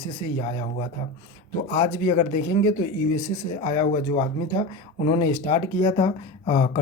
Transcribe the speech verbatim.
से ही आया हुआ था। तो आज भी अगर देखेंगे तो यूएसए से आया हुआ जो आदमी था उन्होंने स्टार्ट किया था